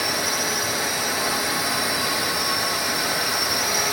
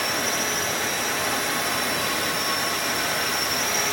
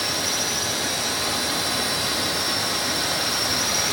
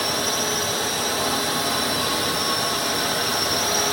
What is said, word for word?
(no speech)